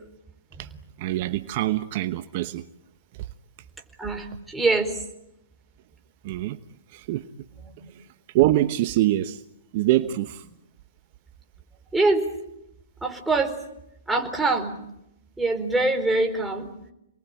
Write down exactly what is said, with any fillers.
and you are the calm kind of person. Ah, yes. What makes you say yes? Is there proof? Yes, of course. I'm calm. Yes, very, very calm.